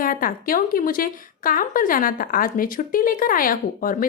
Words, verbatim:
गया था क्योंकि मुझे काम पर जाना था। आज मैं छुट्टी लेकर आया हूँ और मैं